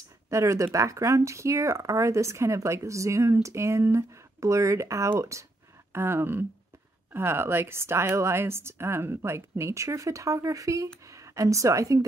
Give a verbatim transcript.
that are the background here are this kind of like zoomed in, blurred out, um, uh, like stylized, um, like nature photography. And so I think